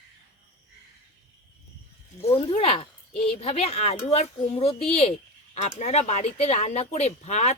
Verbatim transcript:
বন্ধুরা, এইভাবে আলু আর কুমড়ো দিয়ে আপনারা বাড়িতে রান্না করে ভাত